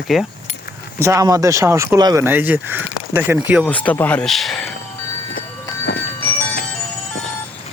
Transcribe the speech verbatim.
থেকে যা আমাদের সাহস কুলাবে না। এই যে দেখেন কি অবস্থা পাহাড়ের।